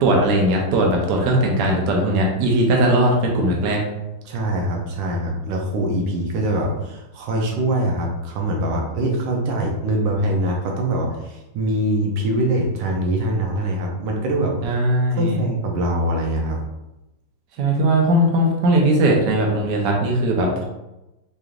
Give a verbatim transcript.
ตรวจอะไรอย่างเงี้ยตรวจแบบตรวจเครื่องแต่งกายหรือตรวจพวกเนี้ย อี พี ก็จะรอดเป็นกลุ่มแรกใช่ครับใช่ครับแล้วครู อี พี ก็จะแบบคอยช่วยอะครับเขาเหมือนแบบว่าเอ้ยเขาจ่ายเงินมาแพงนะเขาต้องแบบว่ามี privilege ทางนี้ทางนั้นอะไรครับมันก็ดูแบบๆใช่แฟร์กับเราอะไรเงี้ยครับใช่ไหมที่ว่าห้องห้องห้องเรียนพิเศษในแบบโรงเรียนรัฐนี่คือแบบ